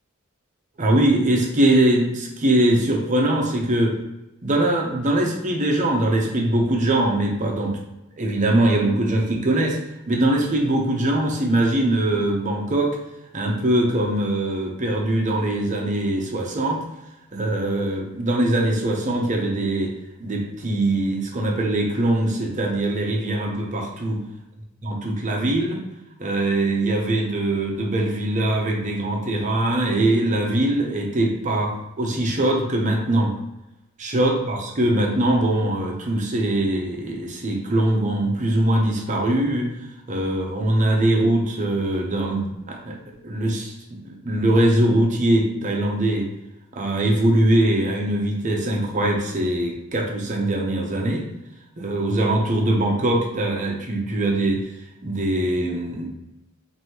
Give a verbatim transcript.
Ah oui, et ce qui est, ce qui est surprenant, c'est que dans la, dans l'esprit des gens, dans l'esprit de beaucoup de gens, mais pas dans tout- évidemment, il y a beaucoup de gens qui connaissent, mais dans l'esprit de beaucoup de gens, on s'imagine euh, Bangkok un peu comme euh, perdu dans les années soixante. Euh, dans les années soixante, il y avait des, des petits, ce qu'on appelle les klongs, c'est-à-dire les rivières un peu partout dans toute la ville. Euh, il y avait de, de belles villas avec des grands terrains et la ville n'était pas aussi chaude que maintenant. Chaude parce que maintenant, bon, euh, tous ces, ces clombes ont plus ou moins disparu. Euh, on a des routes euh, dans le, le réseau routier thaïlandais a évolué à une vitesse incroyable ces quatre ou cinq dernières années. Euh, aux alentours de Bangkok, t'as- tu, tu as des, des,